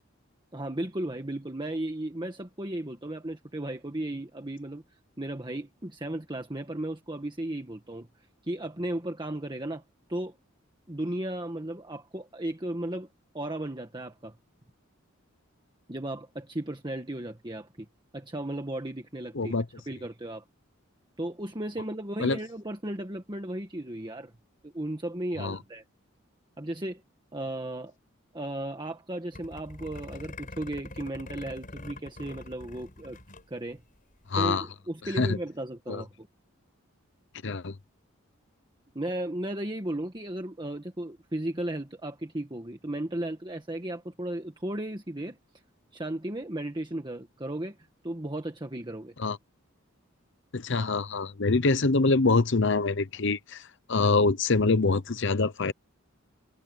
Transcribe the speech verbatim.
हाँ बिल्कुल भाई बिल्कुल, मैं ये, ये मैं सबको यही बोलता हूँ, मैं अपने छोटे भाई को भी यही, अभी मतलब मेरा भाई सेवन्थ क्लास में है, पर मैं उसको अभी से यही बोलता हूँ कि अपने ऊपर काम करेगा ना, तो दुनिया मतलब आपको एक मतलब ऑरा बन जाता है आपका, जब आप अच्छी पर्सनैलिटी हो जाती है आपकी, अच्छा मतलब बॉडी दिखने वो लगती है, बात तो अच्छा फील सही है। करते हो आप, तो उसमें से मतलब वही मतलब है पर्सनल डेवलपमेंट, वही चीज़ हुई यार, उन सब में ही आ हाँ। जाता है। अब जैसे अ, अ, आपका जैसे आप अगर पूछोगे कि मेंटल हेल्थ भी कैसे मतलब वो अ, करें, तो हाँ। उसके लिए भी मैं बता सकता हूँ हाँ, आपको। क्या? मैं मैं तो यही बोलूँगा कि अगर अ, देखो फिजिकल हेल्थ आपकी ठीक होगी, तो मेंटल हेल्थ ऐसा है कि आपको थोड़ा थोड़ी सी देर शांति में मेडिटेशन कर, करोगे तो बहुत अच्छा फील करोगे। हाँ। अच्छा, हाँ हाँ, मेडिटेशन तो मतलब बहुत सुना है मैंने कि अ, उससे मतलब बहुत ज्यादा फायदा